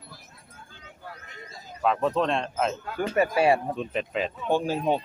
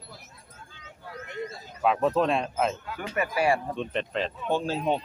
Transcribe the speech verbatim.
ฝากเบอร์โทรเนี่ยไอ้ศูนย์แปดแปดศูนย์แปดแปดหกหนึ่งหก